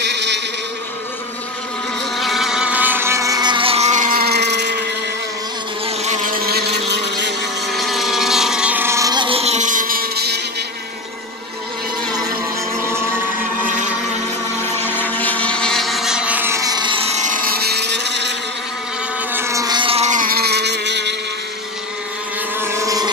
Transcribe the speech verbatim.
(no speech)